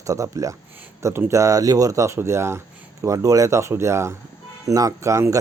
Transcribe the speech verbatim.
असतात आपल्या, तर तुमच्या लिव्हरचा असू द्या किंवा डोळ्याचा असू द्या, नाक कान